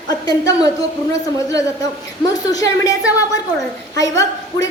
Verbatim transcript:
अत्यंत महत्त्वपूर्ण समजलं जातं. मग सोशल मीडियाचा वापर करून हाय बघ पुढे